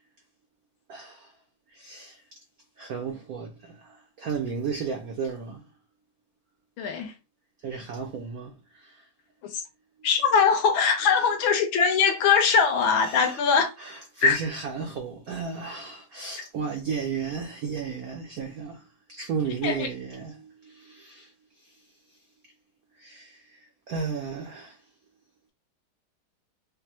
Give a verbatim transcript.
很火的，它的名字是两个字吗？对。它是韩红吗？是韩红，韩红就是专业歌手啊，大哥。不是韩红，呃，哇，演员演员，想想出名的演员，呃。